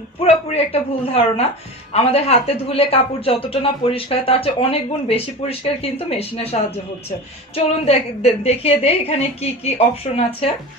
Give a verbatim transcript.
পুরোপুরি একটা ভুল ধারণা। আমাদের হাতে ধুলে কাপড় যতটা না পরিষ্কার তার চেয়ে অনেক গুণ বেশি পরিষ্কার কিন্তু মেশিনের সাহায্যে হচ্ছে। চলুন দেখিয়ে দেই এখানে কি কি অপশন আছে।